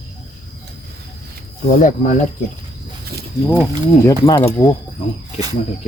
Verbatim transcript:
ตัวแรกมาแล้วเจ็ดโอ้เด็ดมากละปูเก็บมาเลย